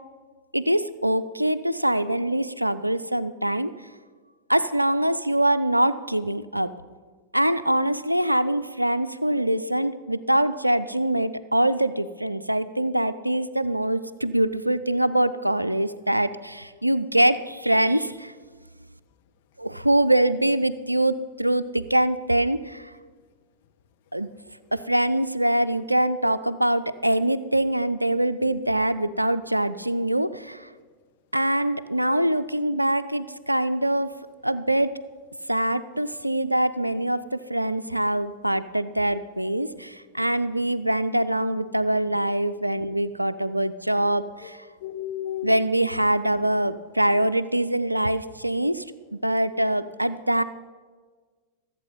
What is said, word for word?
It is okay to silently struggle sometime as long as you are not giving up. And honestly, having friends who listen without judging made all the difference. I think that is the most beautiful thing about college, that you get friends who will be with you through thick and thin, uh, friends where you can talk about anything and they will be there without judging you. And now looking back, it's kind of a bit sad to see that many of the friends have parted their ways and we went along with our life when we got our job, when we had our priorities in life changed. But uh, at that